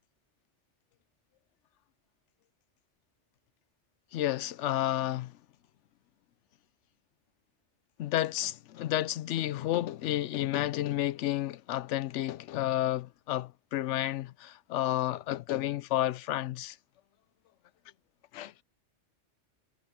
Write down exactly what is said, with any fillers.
Yes, uh, that's that's the hope. I- imagine making authentic, uh, uh prevent, uh, a covering for friends.